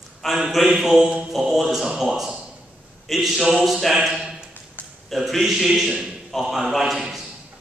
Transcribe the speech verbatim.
I'm grateful for all the support. It shows that the appreciation of my writings